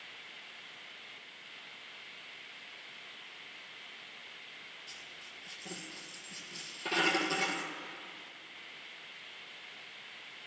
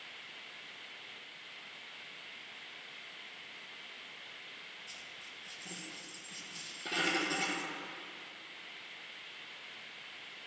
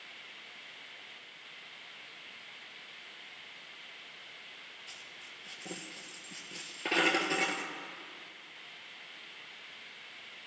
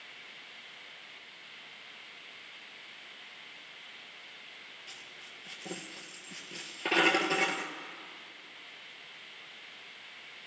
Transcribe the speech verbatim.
(no speech)